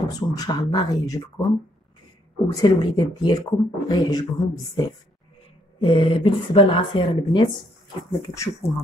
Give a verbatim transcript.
الكورسو ان شاء الله غيعجبكم وحتى الوليدات ديالكم غيعجبهم بزاف. آه بالنسبه للعصير البنات كيف ما كتشوفوها